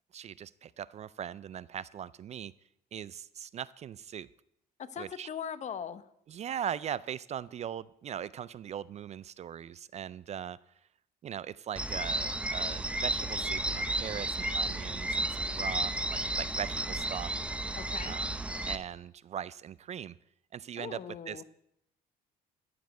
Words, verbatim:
she had just picked up from a friend and then passed along to me, is Snufkin soup, That sounds which adorable. Yeah, yeah, based on the old you know, it comes from the old Moomin stories, and, uh, you know, it's like a a vegetable soup with carrots and onions and some broth, like like vegetable stock, Okay. um, and rice and cream, and so you end up with this Ooh.